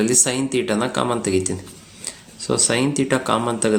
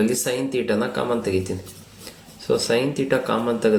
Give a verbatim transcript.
ಇಲ್ಲಿ sign ತೀಟಾನ common ತೆಗಿತೀನಿ. So sine theta common ತೆಗೆದು